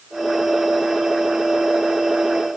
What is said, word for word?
(no speech)